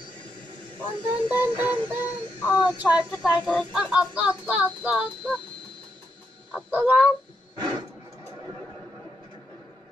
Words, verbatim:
Dön dön dön dön dön. Aa çarptık arkadaşlar. Atla atla atla atla. Atla lan.